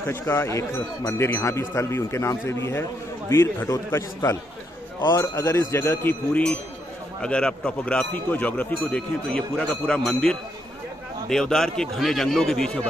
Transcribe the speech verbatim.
खच का एक मंदिर यहाँ भी स्थल भी उनके नाम से भी है, वीर घटोत्कच स्थल। और अगर इस जगह की पूरी अगर आप टोपोग्राफी को, ज्योग्राफी को देखें तो ये पूरा का पूरा मंदिर देवदार के घने जंगलों के बीच में